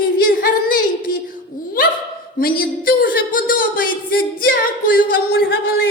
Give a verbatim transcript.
Він гарненький. Ваф! Мені дуже подобається. Дякую вам, Ольга Валеріївна.